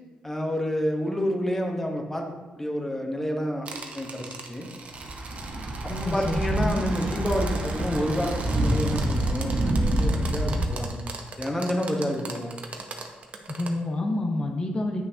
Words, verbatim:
ஒரு உள்ளூருக்குள்ளேயே வந்து அவங்கள பார்க்கக்கூடிய ஒரு நிலையெல்லாம் கிடச்சிச்சு. அப்போ பார்த்தீங்கன்னா வந்து தீபாவளிக்கு பார்த்தீங்கன்னா ஒரு வாரத்துக்கு முன்னாடியே என்ன பண்ணுவோம், தினம் தினம் பஜாருக்கு போவோம். ஆமாம் ஆமாம் தீபாவளி